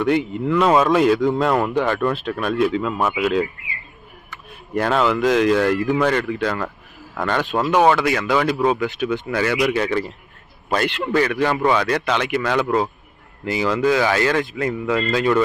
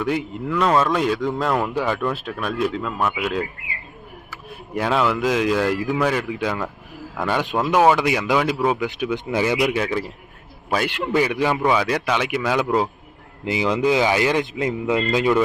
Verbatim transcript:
இன்னும் வரல எதுவுமே வந்து அட்வான்ஸ் டெக்னாலஜி எதுவுமே மாற்ற கிடையாது. ஏன்னா வந்து இது மாதிரி எடுத்துக்கிட்டாங்க. அதனால சொந்த ஓட்டத்துக்கு எந்த வண்டி ப்ரோ பெஸ்ட்டு பெஸ்ட்டு நிறைய பேர் கேட்குறீங்க. பைசன் போய் எடுத்துக்கலாம் ப்ரோ, அதே தலைக்கு மேலே ப்ரோ. நீங்கள் வந்து ஹையர் ஹெச்பியில் இந்த இந்த